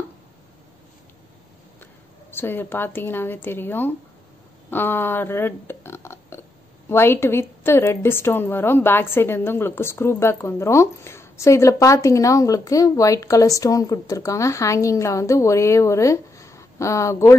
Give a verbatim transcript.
So இதை பார்த்தீங்கன்னாவே தெரியும், red white with red stone வரும். பேக் சைடு வந்து உங்களுக்கு ஸ்க்ரூ பேக் வந்துடும். ஸோ இதில் பார்த்தீங்கன்னா உங்களுக்கு ஒயிட் கலர் ஸ்டோன் கொடுத்துருக்காங்க. ஹேங்கிங்கில் வந்து ஒரே ஒரு கோல்டு